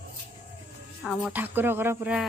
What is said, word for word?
आम ठाकुर घर पूरा